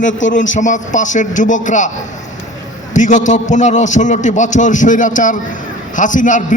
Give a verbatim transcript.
তরুণ সমাজ পাশের যুবকরা বিগত পনেরো ষোলোটি বছর স্বৈরাচার হাসিনার